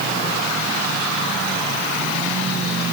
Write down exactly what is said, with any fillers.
(no speech)